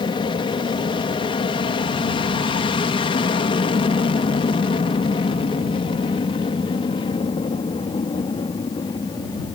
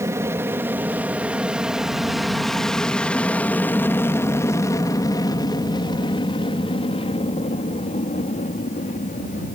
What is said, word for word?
(no speech)